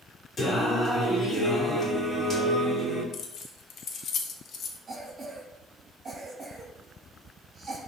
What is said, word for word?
(no speech)